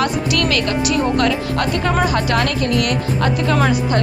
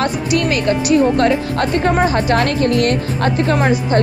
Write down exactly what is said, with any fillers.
टीमें इकट्ठी होकर अतिक्रमण हटाने के लिए अतिक्रमण स्थल